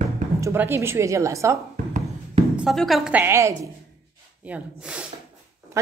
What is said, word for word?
شوف راه كاين بشويه ديال العصا صافي، وكنقطع عادي. يلا